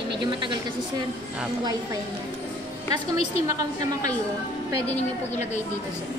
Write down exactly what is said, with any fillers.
Medyo matagal kasi sir, yung wifi niya. Tapos kung may Steam account naman kayo, pwede ninyo pong ilagay dito sir.